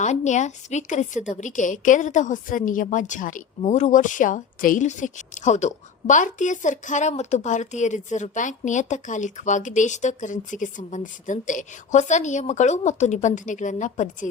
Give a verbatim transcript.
ನಾಣ್ಯ ಸ್ವೀಕರಿಸದವರಿಗೆ ಕೇಂದ್ರದ ಹೊಸ ನಿಯಮ ಜಾರಿ, ಮೂರು ವರ್ಷ ಜೈಲು ಶಿಕ್ಷೆ. ಹೌದು, ಭಾರತೀಯ ಸರ್ಕಾರ ಮತ್ತು ಭಾರತೀಯ ರಿಸರ್ವ್ ಬ್ಯಾಂಕ್ ನಿಯತಕಾಲಿಕವಾಗಿ ದೇಶದ ಕರೆನ್ಸಿಗೆ ಸಂಬಂಧಿಸಿದಂತೆ ಹೊಸ ನಿಯಮಗಳು ಮತ್ತು ನಿಬಂಧನೆಗಳನ್ನು ಪರಿಚಯಿಸಿದೆ.